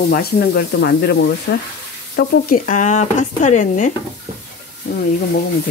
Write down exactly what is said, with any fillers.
맛있는 걸 또 만들어 먹었어? 떡볶이, 아, 파스타를 했네? 응, 이거 먹으면 돼.